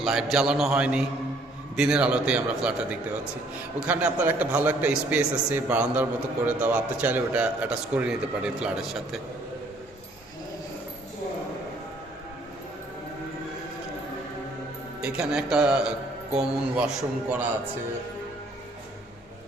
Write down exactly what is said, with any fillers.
Light জ্বালানো হয়নি, দিনের আলোতেই আমরা ফ্ল্যাটটা দেখতে পাচ্ছি। ওখানে আপনার একটা ভালো একটা স্পেস আছে, বারান্দার মতো করে দাও, আপনি চাইলে ওটা অ্যাটাচ করে নিতে পারেন ফ্ল্যাটের সাথে। এখানে একটা কমন ওয়াশরুম করা আছে।